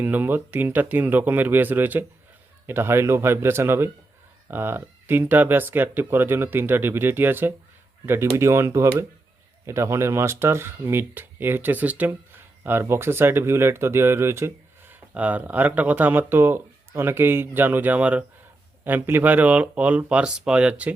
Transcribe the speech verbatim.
তিন নম্বর তিনটা তিন রকমের ব্যাস রয়েছে, এটা হাই লো ভাইব্রেশন হবে। আর তিনটা ব্যাসকে অ্যাক্টিভ করার জন্য তিনটা ডিভিডিটি আছে, এটা ডিভিডি ওয়ান টু হবে, এটা হর্নের মাস্টার মিড এ হচ্ছে সিস্টেম। আর বক্সের সাইডে ভিউ লাইট তো দেওয়া রয়েছে। আর আরেকটা কথা, আমার তো অনেকেই জানো যে আমার অ্যাম্পলিফায়ারে অল অল পার্টস পাওয়া যাচ্ছে,